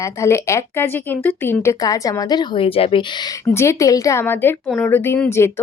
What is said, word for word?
তাহলে এক কাজে কিন্তু তিনটে কাজ আমাদের হয়ে যাবে। যে তেলটা আমাদের পনেরো দিন যেত